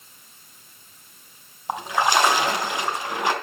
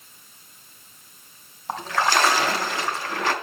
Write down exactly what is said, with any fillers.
(no speech)